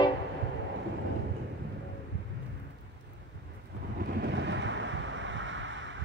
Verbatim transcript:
(no speech)